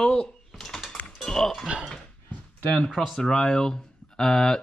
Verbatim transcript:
Oh, up, down across the rail. Uh,